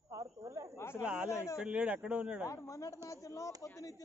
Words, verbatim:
అసలు ఇక్కడ లేడు, ఎక్కడ ఉన్నాడు?